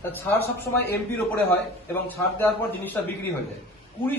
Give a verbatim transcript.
ছাড় সবসময় এমপির উপরে হয় এবং ছাড় দেওয়ার পর জিনিসটা বিক্রি হয়ে যায়। কুড়ি